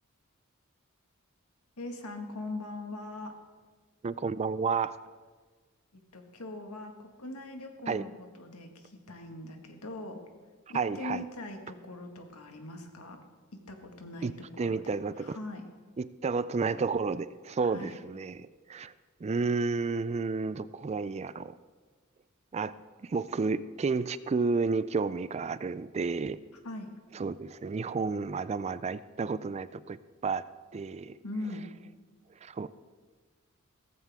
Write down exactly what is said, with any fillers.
A さん、こんばんは。こんばんは。えっと、今日は国内旅行のはい。ことで聞きたいんだけど、行ってはいはい。みたいところとかありますか？行ったことないと行ってみたいころで。なとこ。はい。行ったことないところで。そうですはい。ね。うーん、どこがいいやろう。あ、僕、建築に興味があるんで、はい。そうですね。日本まだまだ行ったことないとこいっぱいあって、うん。そう。